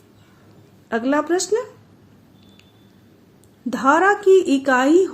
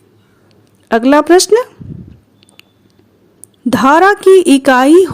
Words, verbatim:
अगला प्रश्न, धारा की इकाई